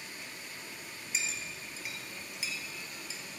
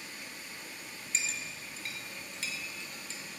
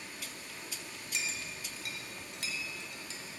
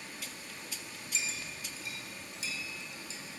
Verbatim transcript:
(no speech)